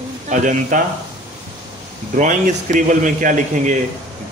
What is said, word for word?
Ajanta. Drawing scribble में क्या लिखेंगे?